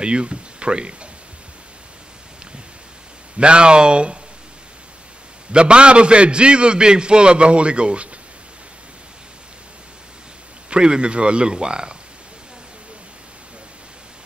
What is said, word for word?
Are you praying? Now, the Bible said Jesus being full of the Holy Ghost. Pray with me for a little while.